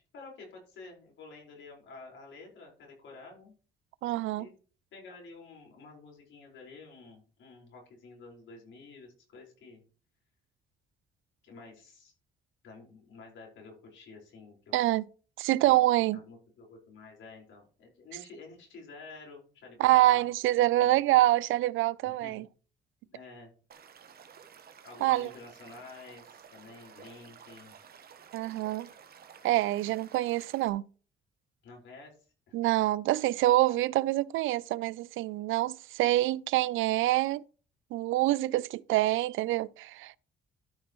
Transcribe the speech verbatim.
Karaokê pode ser, eu vou lendo ali a, a, a letra até decorar, né? Aham. E pegar ali um, umas musiquinhas ali, um, um rockzinho dos anos dois mil, essas coisas que, que mais, da, mais da época que eu curti, assim, que eu, É, cita um que, aí. as músicas que eu curto mais, é, então. É, N X Zero, Charlie Ah, Brown, N X Zero é legal, Charlie Brown também. é, alguns Olha, internacionais também, Blink, aham. É, aí já não conheço, não. não conhece? Não, assim, se eu ouvir, talvez eu conheça, mas assim, não sei quem é, músicas que tem, entendeu?